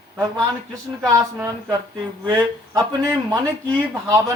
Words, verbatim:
भगवान कृष्ण का स्मरण करते हुए अपने मन की भावना